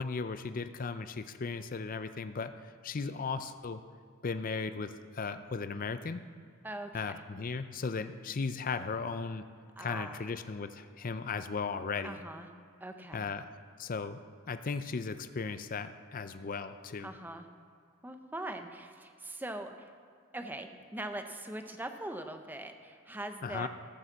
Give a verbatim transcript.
year where she did come and she experienced it and everything, but she's also been married with uh, with an American uh, Okay. from here, so then she's had her own kind of Ah, tradition with him as well already. uh-huh. Okay. Uh, so I think she's experienced that as well too. Uh-huh. Well, fun. So, okay, now let's switch it up a little bit. Has Uh there huh.